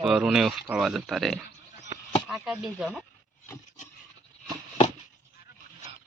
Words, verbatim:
વરુને ઉપાડવા જતા રે આકા બે જણો